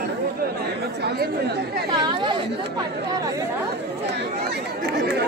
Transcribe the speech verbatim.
చాలా